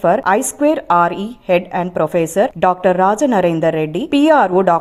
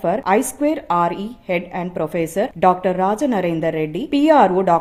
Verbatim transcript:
for I square R E Head and Professor Doctor Rajanarendra Reddy, P R O Doctor